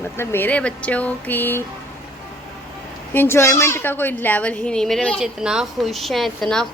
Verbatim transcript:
मतलब मेरे बच्चों की इंजॉयमेंट का कोई लेवल ही नहीं। मेरे बच्चे इतना खुश हैं, इतना